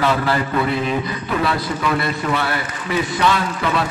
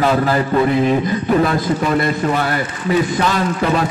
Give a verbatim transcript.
नाही पोरी तुला शिकवल्याशिवाय मी शांत बस